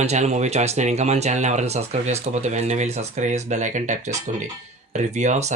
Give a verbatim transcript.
మన channel movie choice. నేను ఇంకా మన ఛానల్ ఎవరైనా సబ్స్క్రైబ్ చేసుకోకపోతే వెంటనే వెళ్ళి సబ్స్క్రైబ్ చేసి బెల్ ఐకాన్ ట్యాప్ చేసుకోండి. Review of